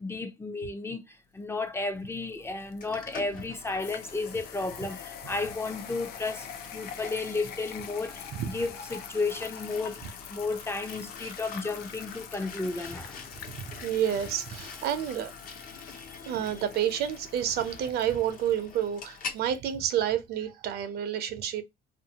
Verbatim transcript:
deep meaning. Not every uh, not every silence is a problem. I want to trust people a little more, give situation more more time instead of jumping to conclusion. Yes, and uh, the patience is something I want to improve. My things life need time, relationship